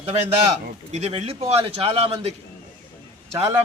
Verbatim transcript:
అర్థమైందా? ఇది వెళ్ళిపోవాలి చాలా మందికి. చాలా